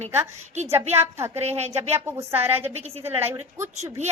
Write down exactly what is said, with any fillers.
का कि जब भी आप थक रहे हैं, जब भी आपको गुस्सा आ रहा है, जब भी किसी से लड़ाई हो रही है, कुछ भी